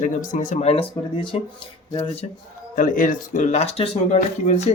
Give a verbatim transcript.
এটাকে নিচে মাইনাস করে দিয়েছি, এটা হয়েছে। তাহলে এর লাস্টের সমীকরণটা কি বলছে,